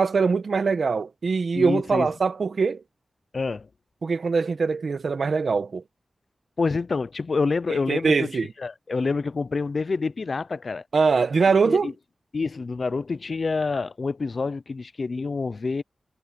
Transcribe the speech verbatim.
clássico era muito mais legal. E, e eu vou te Isso, falar, isso. sabe por quê? Ah. Porque quando a gente era criança era mais legal, pô. Pois então, tipo, eu lembro, eu lembro que eu tinha, Entendesse? eu lembro que eu comprei um D V D pirata, cara. Ah, de E, Naruto? e- isso, do Naruto, e tinha um episódio que eles queriam ver.